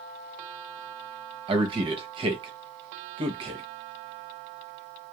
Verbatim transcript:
I repeated, cake. Good cake.